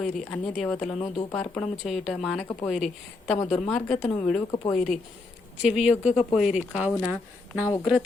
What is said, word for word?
అన్య దేవతలను ధూపార్పణము చేయుట మానకపోయిరి, తమ దుర్మార్గతను విడువకపోయిరి, చెవి యొగ్గకపోయిరి. కావున నా ఉగ్రత